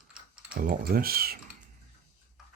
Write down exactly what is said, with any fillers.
a lot of this.